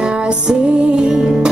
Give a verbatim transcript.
I see